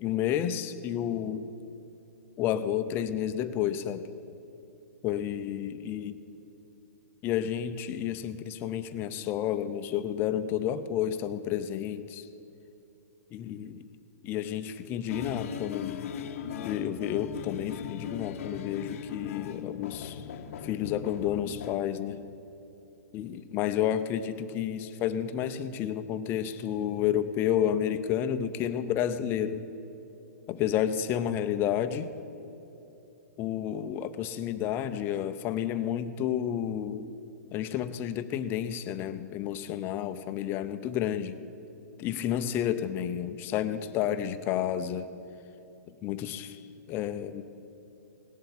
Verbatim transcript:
em um mês e o, o avô três meses depois, sabe? Foi. E, e a gente, e assim, principalmente minha sogra, meu sogro deram todo o apoio, estavam presentes. E, e a gente fica indignado quando. Eu, ve- eu também fico indignado quando vejo que alguns filhos abandonam os pais, né? E- mas eu acredito que isso faz muito mais sentido no contexto europeu, americano, do que no brasileiro. Apesar de ser uma realidade, o- a proximidade, a família é muito. A gente tem uma questão de dependência, né? Emocional, familiar muito grande. E financeira também. A gente sai muito tarde de casa, muitos